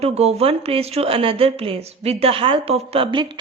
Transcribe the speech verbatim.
to go one place to another place with the help of public